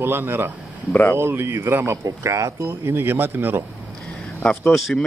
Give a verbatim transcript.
πολλά νερά. Μπράβο. Όλη η Δράμα από κάτω είναι γεμάτη νερό. Αυτό σημαίνει